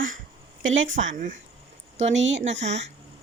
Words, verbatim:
เป็นเลขฝันตัวนี้นะคะ